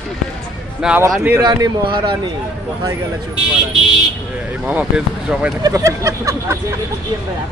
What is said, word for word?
না আবার রানী রানী মহারানী কোথায় গেলে চুপ মারা এই মামা ফেসবুক সবাই দেখতে